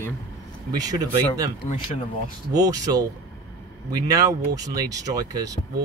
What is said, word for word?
We should have beat so them. We shouldn't have lost. Walsall, we know Walsall need strikers.